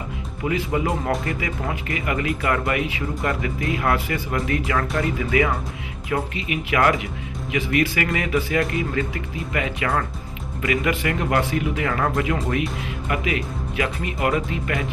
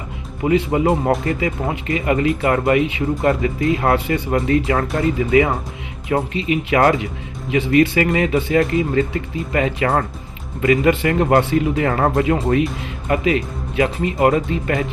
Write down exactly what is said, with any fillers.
Police ਵੱਲੋਂ ਮੌਕੇ ਤੇ ਪਹੁੰਚ ਕੇ ਅਗਲੀ ਕਾਰਵਾਈ ਸ਼ੁਰੂ ਕਰ ਦਿੱਤੀ। ਹਾਦਸੇ ਸੰਬੰਧੀ ਜਾਣਕਾਰੀ ਦਿੰਦਿਆਂ ਚੌਂਕੀ ਇੰਚਾਰਜ ਜਸਵੀਰ ਸਿੰਘ ਨੇ ਦੱਸਿਆ ਕਿ ਮ੍ਰਿਤਕ ਦੀ ਪਹਿਚਾਣ ਵਰਿੰਦਰ ਸਿੰਘ ਵਾਸੀ ਲੁਧਿਆਣਾ ਵਜੋਂ ਹੋਈ ਅਤੇ ਜ਼ਖਮੀ ਔਰਤ ਦੀ ਪਹਿਚਾਣ